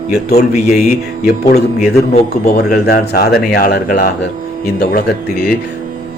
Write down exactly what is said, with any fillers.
தோல்வியை எப்பொழுதும் எதிர்நோக்குபவர்கள்தான் சாதனையாளர்களாக இந்த உலகத்தில்